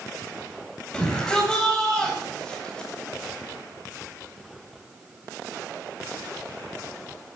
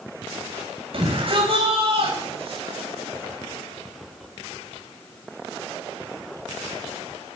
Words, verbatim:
(no speech)